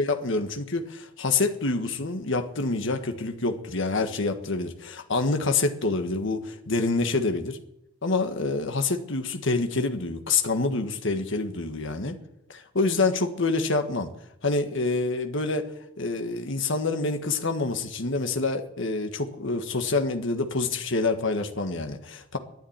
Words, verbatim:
yapmıyorum. Çünkü haset duygusunun yaptırmayacağı kötülük yoktur. Yani her şey yaptırabilir. Anlık haset de olabilir. Bu derinleşebilir. Ama e, haset duygusu tehlikeli bir duygu. Kıskanma duygusu tehlikeli bir duygu yani. O yüzden çok böyle şey yapmam. Hani e, böyle e, insanların beni kıskanmaması için de mesela e, çok e, sosyal medyada pozitif şeyler paylaşmam yani. Pa